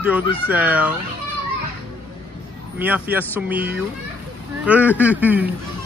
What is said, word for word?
Deus do céu. Minha filha sumiu.